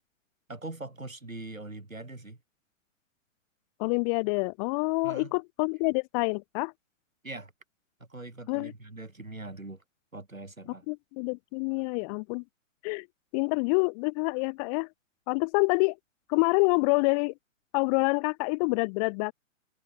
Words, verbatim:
Aku fokus di olimpiade sih. Olimpiade. Oh, Heeh. ikut olimpiade sains kah? Iya, aku ikut Oh. olimpiade kimia dulu waktu S-M-A. Oh, udah kimia, ya ampun. Pinter juga ya, Kak, ya. Pantesan tadi kemarin ngobrol dari obrolan Kakak itu berat-berat banget.